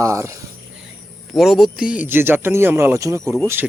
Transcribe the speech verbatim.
আর পরবর্তী যে জাতটা নিয়ে আমরা আলোচনা করব সেটা